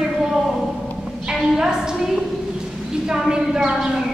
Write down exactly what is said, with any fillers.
And lastly, becoming dormant.